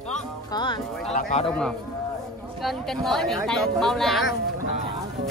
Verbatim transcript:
Có. Có anh. Là có đúng không? Kênh kênh mới thì bao la luôn.